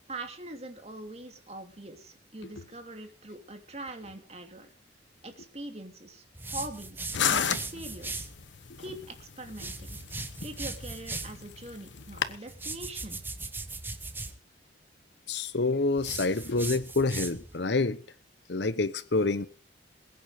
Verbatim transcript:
Passion isn't always obvious. You discover it through a trial and error, experiences, hobbies, and failures. Keep experimenting. Treat your career as a journey, not a destination. So, side project could help, right? Like exploring